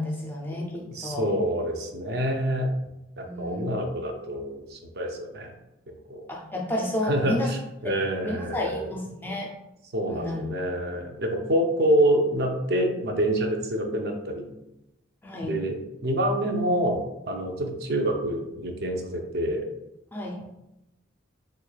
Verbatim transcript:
ですよね、きっと。そうですね。やっぱ女の子だと心配ですよね。結構。あ、やっぱりそう、みんなそうっえて皆さん言いまえ、すね。そうなんですよ女のね。やっぱ高校になって、まあ、電車で通学になったり。はい。で、にばんめも、あの、ちょっと中学受験させて、はい。